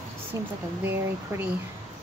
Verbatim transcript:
Seems like a very pretty